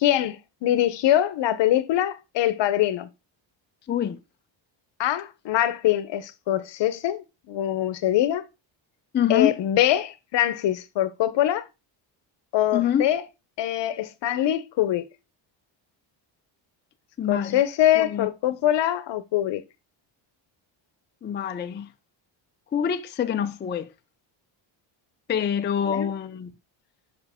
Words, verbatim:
¿Quién dirigió la película El Padrino? Uy. A. Martin Scorsese, como se diga. Uh-huh. eh, B. Francis Ford Coppola. O uh-huh. C. Eh, Stanley Kubrick. Scorsese, vale, Ford Coppola o Kubrick. Vale. Kubrick sé que no fue. Pero... ¿Eh?